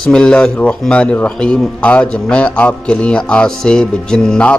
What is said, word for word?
बिस्मिल्लाहिर्रहमानिर्रहीम। आज मैं आपके लिए आज से जिन्नात